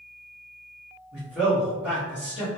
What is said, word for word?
We fell back a step